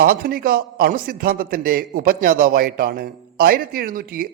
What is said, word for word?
ആധുനിക അണുസിദ്ധാന്തത്തിൻ്റെ ഉപജ്ഞാതാവായിട്ടാണ് ആയിരത്തി എഴുന്നൂറ്റി